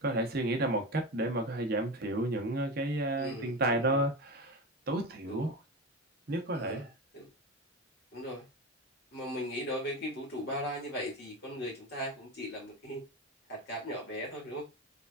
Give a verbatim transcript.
Có thể suy nghĩ ra một cách để mà có thể giảm thiểu những, ơ, cái, a, Ừm, thiên tai ừm, ừm. đó tối Đúng rồi. thiểu nhất có thể. Ờ, đúng, đúng rồi. Mà mình nghĩ đối với cái vũ trụ bao la như vậy thì con người chúng ta cũng chỉ là một cái hạt cát nhỏ bé thôi, đúng không?